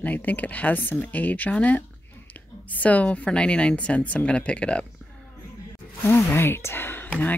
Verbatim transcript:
and I think it has some age on it. So for ninety-nine cents, I'm going to pick it up. All right, now I